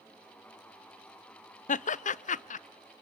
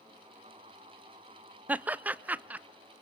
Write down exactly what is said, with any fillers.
(no speech)